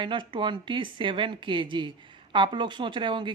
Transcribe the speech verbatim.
Minus twenty seven के जी। आप लोग सोच रहे होंगे